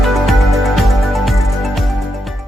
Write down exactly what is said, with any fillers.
(no speech)